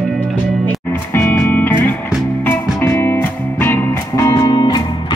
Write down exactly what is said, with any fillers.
(no speech)